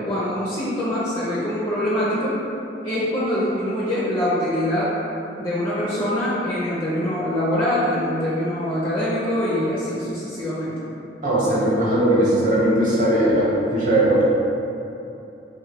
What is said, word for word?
Cuando un síntoma se ve como problemático, es cuando disminuye la utilidad de una persona en el término laboral, en el término académico y así sucesivamente. Ah, o sea que no es algo necesariamente sale a la ficha de papel.